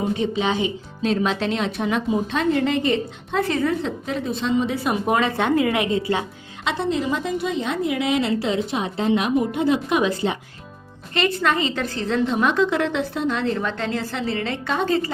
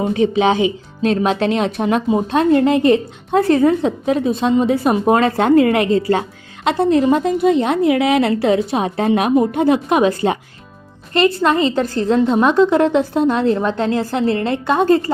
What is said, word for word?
ठेपला आहे. निर्मात्याने अचानक मोठा निर्णय घेत हा सीझन सत्तर दिवसांमध्ये संपवण्याचा निर्णय घेतला. आता निर्मात्यांच्या या निर्णयानंतर चाहत्यांना मोठा धक्का बसला. हेच नाही तर सीझन धमाका करत असताना निर्मात्यांनी असा निर्णय का घेतला